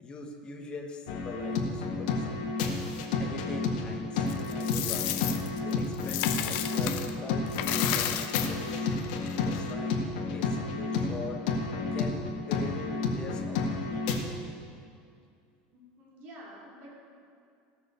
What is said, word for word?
use usually symbolizes policy, educating minds and everyone to express ideas without this time is for can create millions of people. Mhm. Yeah, but